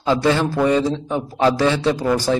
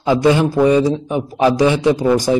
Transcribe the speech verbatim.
അദ്ദേഹം പോയതിന് അദ്ദേഹത്തെ പ്രോത്സാഹിപ്പിച്ചു.